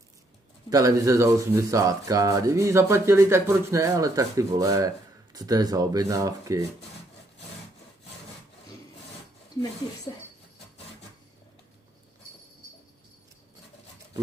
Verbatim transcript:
Televize za osmdesát k, kdyby ji zaplatili, tak proč ne, ale tak ty vole, co to je za objednávky? Mrtiv se.